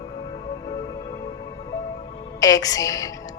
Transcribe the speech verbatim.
Exhale.